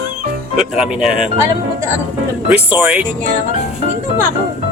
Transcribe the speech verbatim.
na kami ng resort. Ganyan lang kami. Hindi ba ako?